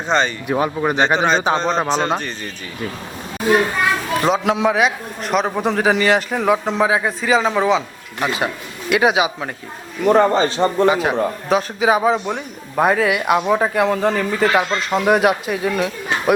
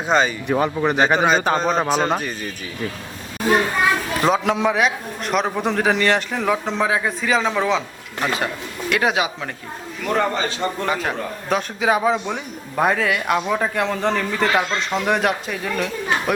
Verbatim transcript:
দেখাই জি অল্প করে দেখা দেন যেহেতু আবহাওয়াটা ভালো না জি জি জি লট নাম্বার এক সর্বপ্রথম যেটা নিয়ে আসলেন লট নাম্বার এক এর সিরিয়াল নাম্বার ওয়ান আচ্ছা এটা জাত মানে কি মোরা ভাই সবগুলো মোরা দর্শকদের আবার বলি বাইরে আবহাওয়াটা কেমন জানেন এমনিতে তারপরে সন্ধ্যা হয়ে যাচ্ছে এইজন্য